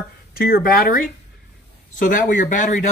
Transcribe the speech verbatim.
to your battery, so that way your battery doesn't